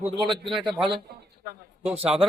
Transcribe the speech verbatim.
ফুটবলের জন্য একটা ভালো তো সাধারণ